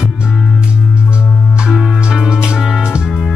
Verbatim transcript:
(no speech)